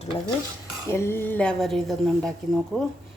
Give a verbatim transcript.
ഉള്ളത് എല്ലാവരും ഇതൊന്നും ഉണ്ടാക്കി നോക്കൂ.